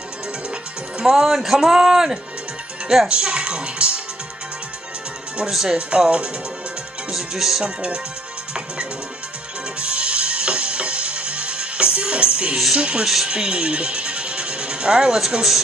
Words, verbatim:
Come on, come on! Yes. Checkpoint. What is this? Oh. Is it just simple? Super speed. Super speed. Alright, let's go.